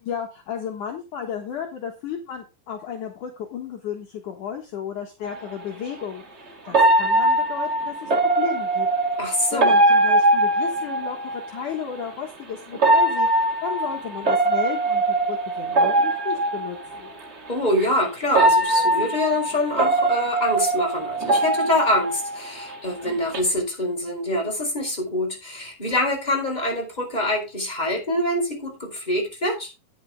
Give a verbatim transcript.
Ja, also manchmal, da hört oder fühlt man auf einer Brücke ungewöhnliche Geräusche oder stärkere Bewegungen. Das kann dann bedeuten, dass es Probleme gibt. Ach Wenn so. man zum Beispiel Risse, lockere Teile oder rostiges Metall sieht, dann sollte man das melden und die Brücke wenn möglich nicht benutzen. Oh ja, klar, also das würde ja schon auch äh, Angst machen. Also ich hätte da Angst, äh, wenn da Risse drin sind. Ja, das ist nicht so gut. Wie lange kann denn eine Brücke eigentlich halten, wenn sie gut gepflegt wird?